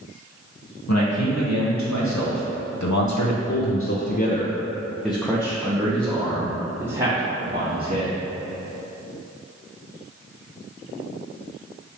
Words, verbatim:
When I came again to myself, the monster had pulled himself together, his crutch under his arm, his hat upon his head.